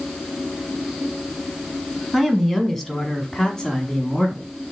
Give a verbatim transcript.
I am the youngest daughter of Katsai the Immortal.